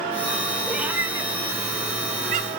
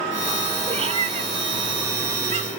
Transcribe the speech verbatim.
(no speech)